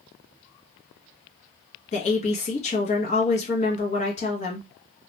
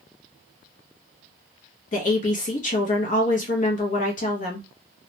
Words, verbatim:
The A B C children always remember what I tell them.